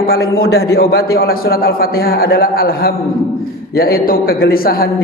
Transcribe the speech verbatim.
paling mudah diobati oleh surat Al-Fatihah adalah alham, yaitu kegelisahan